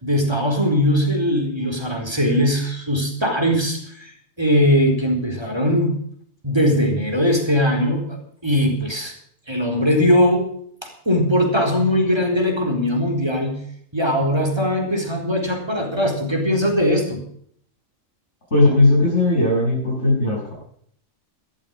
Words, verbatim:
de Estados Unidos el- y los aranceles, sus tariffs, eh, que empezaron desde enero de este año y pues el hombre dio un portazo muy grande a la economía mundial y ahora está empezando a echar para atrás. ¿Tú qué piensas de esto? Pues yo pienso que se veía venir porque al fin y al cabo.